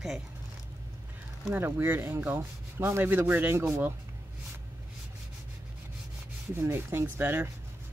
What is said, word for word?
Okay, I'm at a weird angle. Well, maybe the weird angle will even make things better.